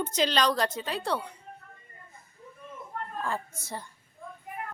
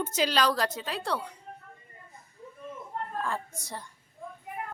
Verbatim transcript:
উঠছে লাউ গাছে, তাই তো? আচ্ছা।